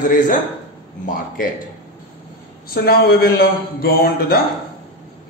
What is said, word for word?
there is a market. So now we will uh, go on to the